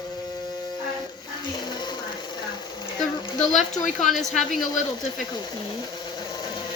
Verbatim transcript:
The, the left Joy-Con is having a little difficulty.